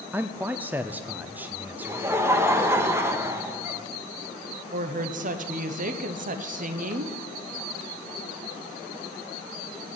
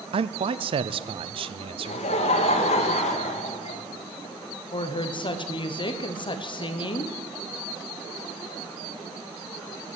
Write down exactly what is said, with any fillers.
I'm quite satisfied, she answered. Or heard such music and such singing?